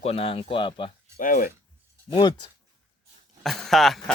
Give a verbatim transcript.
Kuna anko hapa. Wewe. Mutu.